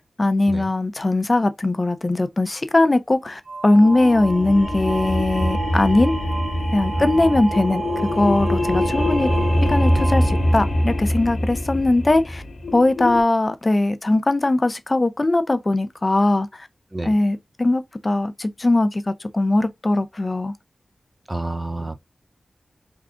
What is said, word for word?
네. 아니면 전사 같은 거라든지 어떤 시간에 꼭 얽매여 있는 게 아닌 그냥 끝내면 되는 그거로 제가 '충분히 시간을 투자할 수 있다.' 이렇게 생각을 했었는데 거의 다 네 잠깐잠깐씩 하고 끝나다 보니까 네. 예 생각보다 집중하기가 쪼끔 어렵더라고요. 아.